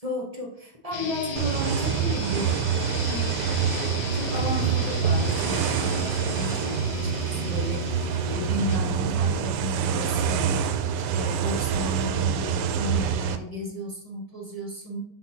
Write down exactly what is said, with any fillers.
Çok çok. Ben birazcık böyle bahsettiğim gibi hani çok avantajları var. Açıkçası böyle dünyanın her tarafını gezme, e, boş zamanlarında böyle tüm yerlerde geziyorsun, tozuyorsun.